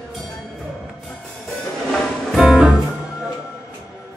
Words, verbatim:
(no speech)